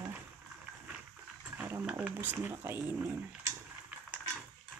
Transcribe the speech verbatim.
para maubos nila kainin.